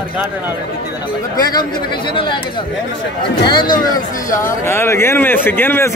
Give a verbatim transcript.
बेगम के कैसे ना लेके जाते हैं गेंद में यार गेंद में गेंद में